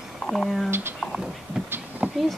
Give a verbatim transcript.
Yeah. He's